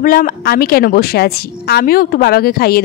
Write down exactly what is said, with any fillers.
ভাবলাম আমি কেন বসে আছি, আমিও একটু বাবাকে খাইয়ে